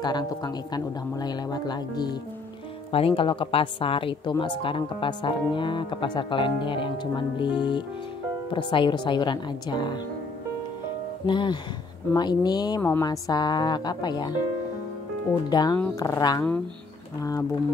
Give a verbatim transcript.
sekarang tukang ikan udah mulai lewat lagi. Paling kalau ke pasar itu mak sekarang ke pasarnya ke pasar Klender yang cuman beli persayur-sayuran aja. Nah, emak ini mau masak apa ya? Udang kerang uh, bumbu